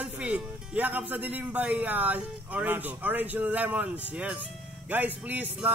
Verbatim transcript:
Selfie. Yakap sa dilim by uh, Orange, Orange Lemons. Yes. Guys, please